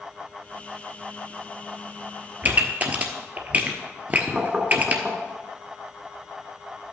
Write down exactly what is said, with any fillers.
(no speech)